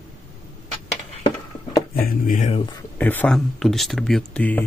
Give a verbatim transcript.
And we have a fan to distribute the